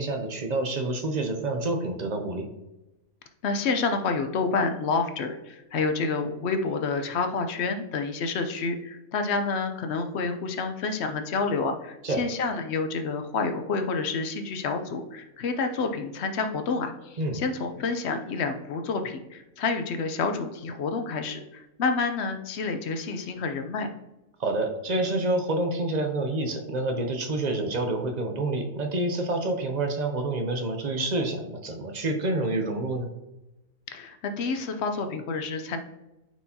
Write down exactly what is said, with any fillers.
下的渠道是和初学者分享作品得到鼓励。那线上的话有豆瓣、Lofter， 还有这个微博的插画圈等一些社区，大家呢可能会互相分享和交流啊。这样，线下呢也有这个画友会或者是戏剧小组，可以带作品参加活动啊。嗯，先从分享一两幅作品，参与这个小主题活动开始，慢慢呢积累这个信心和人脉。好的，这个社交活动听起来很有意思，能和别的初学者交流会更有动力。那第一次发作品或者参加活动有没有什么注意事项？那怎么去更容易融入呢？那第一次发作品或者是参